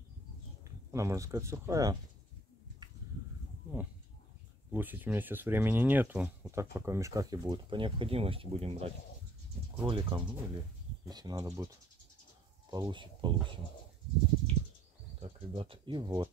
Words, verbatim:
Она, можно сказать, сухая. Ну, лущить у меня сейчас времени нету. Вот так пока в мешках и будет. По необходимости будем брать кроликом. Ну, или если надо будет полусить, полусим. Так, ребята, и вот.